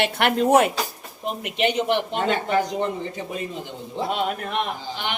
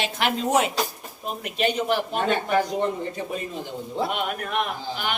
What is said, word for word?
ખામી હોય તો અમને કહેજો. હા અને હા